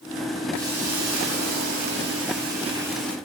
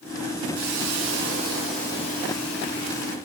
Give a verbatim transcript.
(no speech)